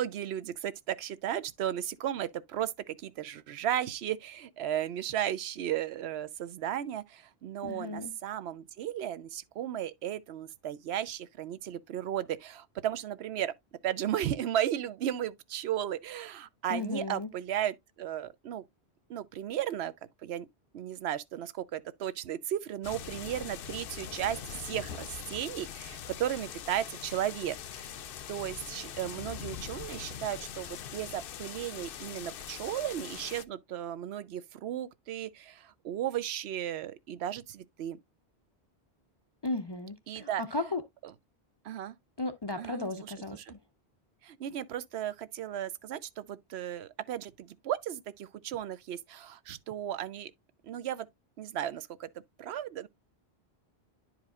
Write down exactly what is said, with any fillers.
Многие люди, кстати, так считают, что насекомые- это просто какие-то жужжащие, э, мешающие, э, создания. Но на Мгм. самом деле насекомые- это настоящие хранители природы. Потому что, например, опять же, мои мои любимые пчелы, они Мгм. опыляют, э, ну ну, примерно, как бы я н не знаю, что насколько это точные цифры, но примерно третью часть всех растений, которыми питается человек. То есть щ э, многие ученые считают, что вот без опыления именно пчелами исчезнут, э, многие фрукты, овощи и даже цветы. Мгм. И да, А как у э ага, Ну да, ага, продолжи, слушаю пожалуйста. слушаю. Нет нет, просто хотела сказать, что вот, э, опять же, это гипотеза таких ученых есть, что они ну, я вот не знаю, насколько это правда.